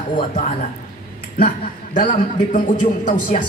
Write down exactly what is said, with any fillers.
wa ta'ala. Nah, dalam di penghujung tausiah